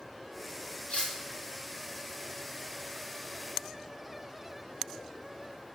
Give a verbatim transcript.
(no speech)